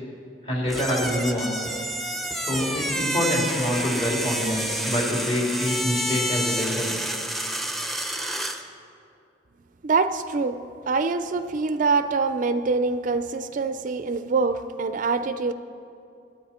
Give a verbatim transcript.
and later I will move on. So it's important not to dwell on them, but to take each mistake as a lesson. That's true. I also feel that uh, maintaining consistency in work and attitude